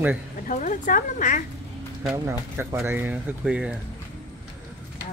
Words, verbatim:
Đi. Bình thường nó thức sớm lắm mà. Không nào, chắc qua đây thức khuya.